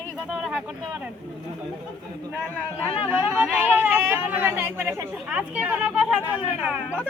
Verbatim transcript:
কথা বলে হ্যাঁ করতে পারেন না না না বড় কথা আজকে কোনো কথা বলবে না।